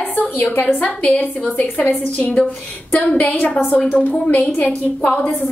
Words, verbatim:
E eu quero saber se você que está me assistindo também já passou, então comentem aqui qual dessas